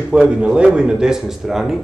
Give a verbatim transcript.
Pojavi na levoj i na desnoj strani